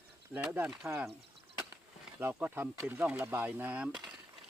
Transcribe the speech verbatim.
แล้วด้านข้างเราก็ทำเป็นร่องระบายน้